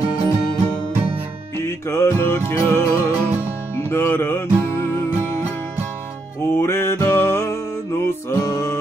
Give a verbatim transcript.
行かなきゃならぬ俺なのさ。